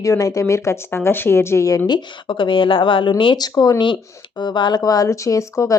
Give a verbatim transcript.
వీడియోనైతే మీరు ఖచ్చితంగా షేర్ చేయండి. ఒకవేళ వాళ్ళు నేర్చుకొని వాళ్ళకి వాళ్ళు చేసుకోగల